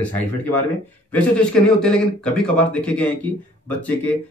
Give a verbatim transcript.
Side effect के बारे में। वैसे तो इसके नहीं होते, लेकिन कभी कभार देखे गए हैं कि बच्चे के